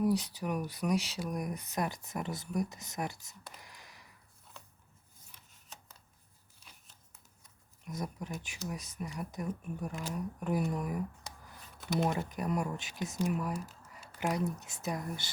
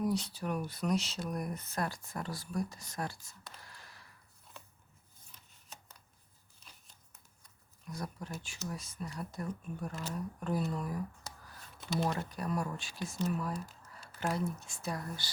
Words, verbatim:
Повністю знищили серце, розбите серце. Заперечу весь негатив, убираю, руйную, морики, аморочки знімаю, крайні стяги.